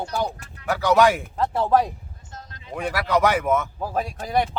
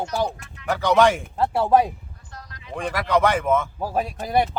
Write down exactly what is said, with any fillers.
เก้าตัดเก้าใบตัดเก้าใบโอ้ยตัดเก้าใบบ่บอกเขาเขาจะได้